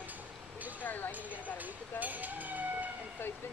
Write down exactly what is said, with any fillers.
We just started writing again about a week ago, and so he's been